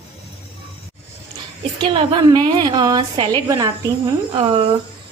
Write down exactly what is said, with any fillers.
इसके अलावा मैं सैलेड बनाती हूँ।